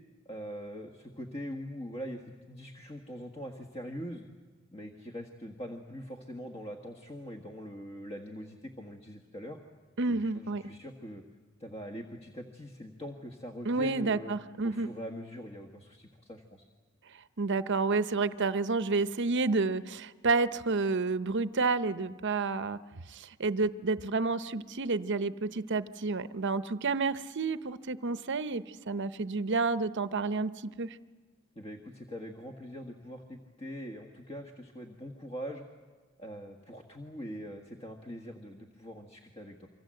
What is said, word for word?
Heu, ce côté où voilà, il y a ces petites discussions de temps en temps assez sérieuses, mais qui restent pas non plus forcément dans la tension et dans le l'animosité comme on le disait tout à l'heure. Donc Mmh mh, je suis oui. sûr que ça va aller petit à petit, c'est le temps que ça revienne, Oui, heu, d'accord. Mmh au mh. fur et à mesure, il y a aucun souci pour ça, je pense. D'accord, ouais, c'est vrai que tu as raison. Je vais essayer de pas être, heu, brutale et de pas et de d'être vraiment subtile et d'y aller petit à petit, ouais. Bah, en tout cas, merci pour tes conseils et puis ça m'a fait du bien de t'en parler un petit peu. Eh beh, écoute, c'était avec grand plaisir de pouvoir t'écouter et en tout cas, je te souhaite bon courage, heu, pour tout et heu, c'était un plaisir de de pouvoir en discuter avec toi.